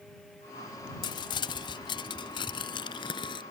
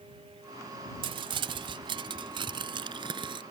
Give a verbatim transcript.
(no speech)